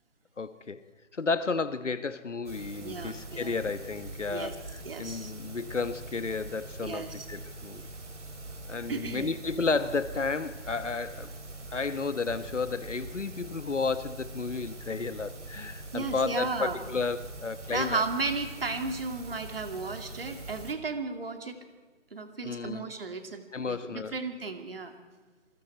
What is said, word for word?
Okay. So that's one of the greatest movie in Yeah, his yeah. career, I think. Yeah. Yes, yes, In Vikram's career, that's one of the yes. greatest movie. And many people at that time, I, I, I know that I'm sure that every people who watched that movie will cry a lot. And Yes, for that yeah. particular uh, Yeah, climax, how many times you might have watched it? Every time you watch it, you know, feels mm, emotional. It's a di- emotional. different thing. Yeah.